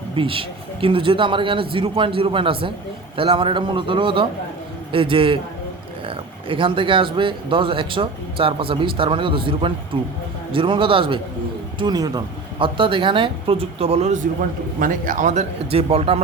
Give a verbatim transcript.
বিশ, কিন্তু যেহেতু আমার এখানে জিরো পয়েন্ট জিরো পয়েন্ট আছে, তাহলে আমার এটা মূলত হলো কত, এই যে এখান থেকে আসবে দশ একশো চার পাঁচা বিশ, তার মানে কত zero point two, zero point কত আসবে টু নিউটন। অর্থাৎ এখানে প্রযুক্ত বল হলো জিরো পয়েন্ট টু, মানে আমাদের যে বলটা আমরা